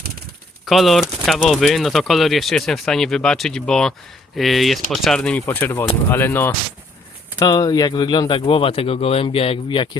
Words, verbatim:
Kolor kawowy, no to kolor jeszcze jestem w stanie wybaczyć, bo jest po czarnym i po czerwonym, ale no to jak wygląda głowa tego gołębia, jak, jak jest